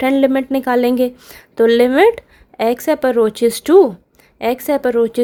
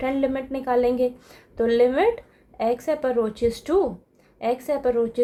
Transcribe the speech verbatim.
ten limit निकालेंगे तो limit x approaches to x approaches